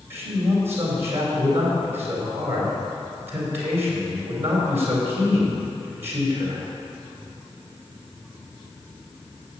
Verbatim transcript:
She wants some chap who would not be so hard. Temptation would not be so keen. Cheat her."